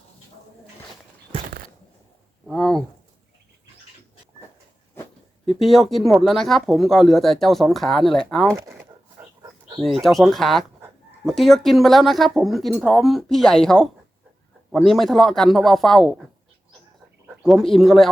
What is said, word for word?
เอาพี่ๆเขากินหมดแล้วนะครับผมก็เหลือแต่เจ้าสองขานี่แหละเอานี่เจ้าสองขาเมื่อกี้ก็กินไปแล้วนะครับผมกินพร้อมพี่ใหญ่เขาวันนี้ไม่ทะเลาะกันเพราะว่าเฝ้ารวมอิ่มกันเลย